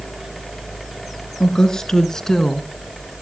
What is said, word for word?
Uncle stood still.